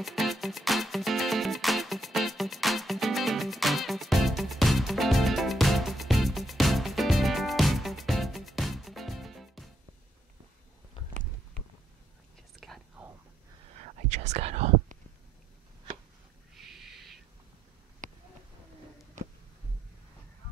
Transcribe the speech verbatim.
Just got home.